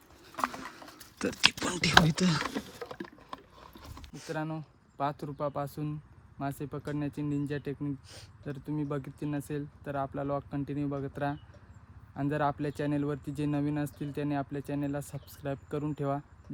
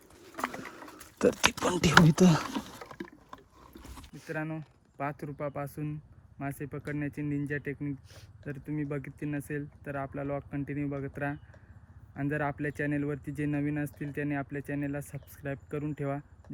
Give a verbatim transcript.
तर ती पण ठेवायचं. मित्रांनो, पाच रुपयापासून मासे पकडण्याची निंजा टेक्निक जर तुम्ही बघितली नसेल तर आपला व्लॉग कंटिन्यू बघत राहा. आणि जर आपल्या चॅनेलवरती जे नवीन असतील त्याने आपल्या चॅनेलला सबस्क्राईब करून ठेवा.